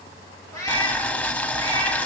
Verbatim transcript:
(no speech)